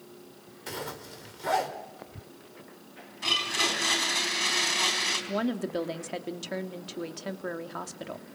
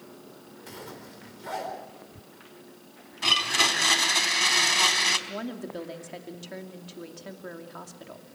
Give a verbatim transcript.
One of the buildings had been turned into a temporary hospital.